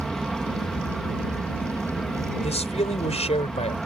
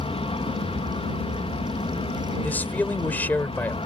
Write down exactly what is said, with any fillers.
This feeling was shared by